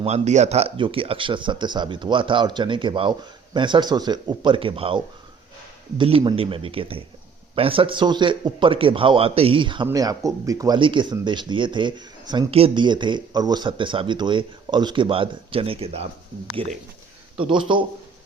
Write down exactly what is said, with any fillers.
अनुमान दिया था, जो कि अक्षर सत्य साबित हुआ था और चने के भाव पैंसठ सौ से ऊपर के भाव दिल्ली मंडी में बिके थे। पैंसठ सौ से ऊपर के भाव आते ही हमने आपको बिकवाली के संदेश दिए थे, संकेत दिए थे और वो सत्य साबित हुए और उसके बाद चने के दाम गिरे। तो दोस्तों,